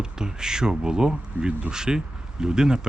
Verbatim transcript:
Тобто, що було від душі людина